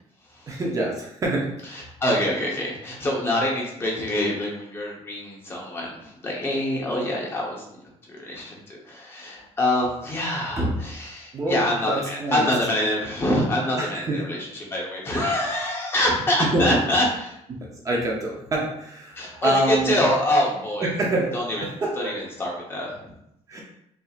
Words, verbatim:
Yes. Okay, okay, okay. So nodding is basically like when you're agreeing with someone, like, "Hey, oh yeah, I was in your relationship too." Um, yeah, yeah. Well, I'm not the that's man. I'm not the nice. man. In, I'm not the man in the relationship, by the way. Yes, I can tell. Oh, you can um, tell. Oh boy, don't even don't even start with that.